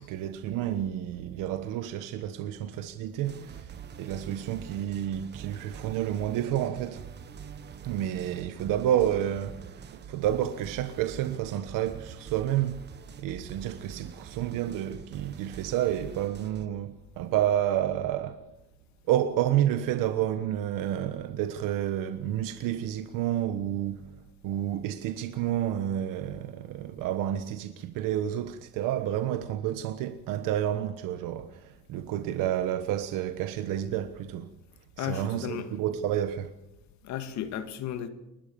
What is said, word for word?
Que l'être humain, il, il ira toujours chercher la solution de facilité et la solution qui, qui lui fait fournir le moins d'efforts en fait. Mais il faut d'abord, euh, faut d'abord que chaque personne fasse un travail sur soi-même et se dire que c'est pour son bien de, qu'il, qu'il fait ça et pas bon, enfin, pas Or, hormis le fait d'avoir une, euh, d'être euh, musclé physiquement ou, ou esthétiquement, euh, avoir un esthétique qui plaît aux autres, et cetera. Vraiment être en bonne santé intérieurement, tu vois, genre le côté, la, la face cachée de l'iceberg plutôt. C'est ah, vraiment un gros travail à faire. Ah, je suis absolument d'accord.